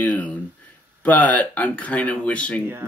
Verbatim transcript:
But I'm kind of wishing yeah.